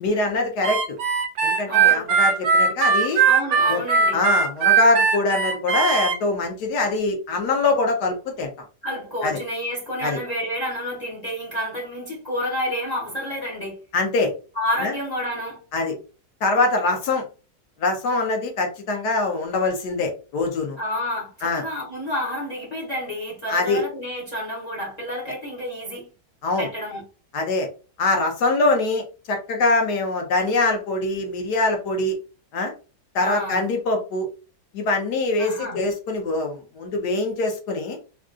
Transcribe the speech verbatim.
మీరన్నది కరెక్ట్. ఎందుకంటే మీ అవును. అమ్మగారు చెప్పినట్టుగా అది అవును. మున్ అవునండి. ఆ! మునగాకు పొడి అన్నది కూడా ఎంతో మంచిది. అది అన్నంలో కూడా కలుపుకొని తింటాం. అది. కలుపుకోవచ్చు. నెయ్యేసుకొని అది. అన్నం వేడి వేడి అన్నంలో తింటే ఇంక అంతకు మించి కూరగాయలేమి అవసరం లేదండి. అంతే. ఆ! ఆరోగ్యం గూడాను. అది. తర్వాత రసం. రసం అన్నది ఖచ్చితంగా ఉండవలసిందే రోజును. ఆ! ఆ! చక్కగా ముందు ఆహారం దిగిపోయిద్దండి. త్వర అది. త్వరగా తినేయొచ్చు అన్నం గూడా. ఎ పిల్లలకైతే ఇంకా ఈజీ అవును. పెట్టడము. అదే. ఆ రసంలోని చక్కగా మేము ధనియాల పొడి, మిరియాల పొడి, ఆ! తర్వాత ఆ! కందిపప్పు ఇవన్నీ వేసి ఆహా! చేసుకొని గో ముందు వేయించేసుకొని